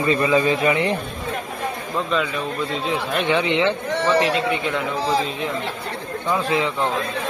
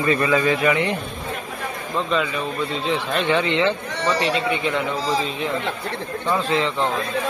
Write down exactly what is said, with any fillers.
પેલા વેચાણી બગાડ ને એવું બધું છે. સાઈઝ સારી છે, બધી નીકળી ગયેલા ને એવું બધું છે. ત્રણસો એકાવન